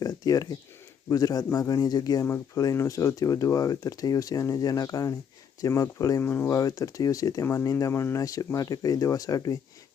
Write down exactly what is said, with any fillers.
કે અત્યારે ગુજરાતમાં ઘણી જગ્યાએ મગફળીનું સૌથી વધુ વાવેતર થયું છે અને જેના કારણે જે મગફળીનું વાવેતર થયું છે તેમાં નિંદામણ નાશક માટે કઈ દવા છાંટવી